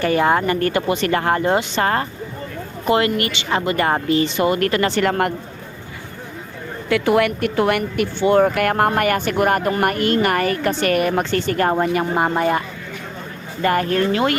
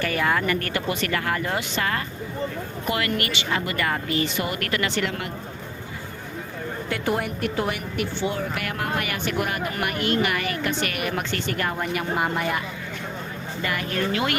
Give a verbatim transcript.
Kaya nandito po sila halos sa Corniche, Abu Dhabi. So dito na sila mag twenty twenty-four. Kaya mamaya siguradong maingay kasi magsisigawan niyang mamaya dahil New Year.